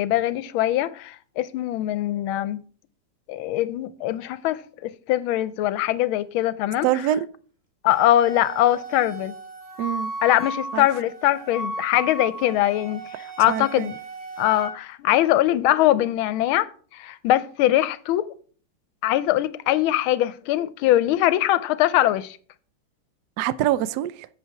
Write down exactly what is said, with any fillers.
جايباه غالي شويه، اسمه من آم، إيه- مش عارفه ستيفرز ولا حاجه زي كده. تمام. ستارفل. اه اه لا اه ستارفل. امم آه، لا مش عارفه. ستارفل، ستارفيز حاجه زي كده يعني مش عارفه. اعتقد. اه عايزه اقولك بقى هو بالنعناع، بس ريحته، عايزه اقولك اي حاجه سكين كير ليها ريحه ما تحطهاش على وشك. حتى لو غسول.